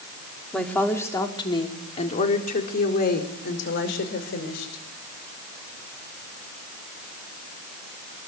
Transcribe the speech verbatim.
My father stopped me and ordered Turkey away until I should have finished.